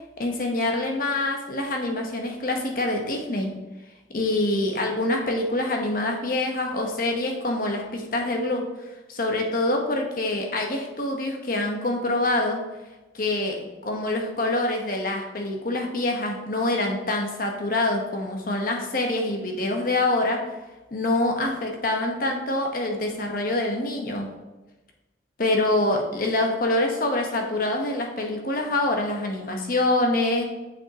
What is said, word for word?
enseñarle más las animaciones clásicas de Disney y algunas películas animadas viejas o series como Las Pistas de Blue, sobre todo porque hay estudios que han comprobado que como los colores de las películas viejas no eran tan saturados como son las series y videos de ahora, no afectaban tanto el desarrollo del niño. Pero los colores sobresaturados en las películas ahora, las animaciones,